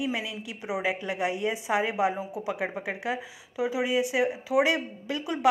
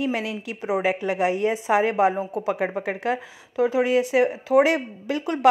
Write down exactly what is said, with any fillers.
मैंने इनकी प्रोडक्ट लगाई है सारे बालों को पकड़ पकड़ कर, थोड़ी थोड़ी ऐसे थोड़े बिल्कुल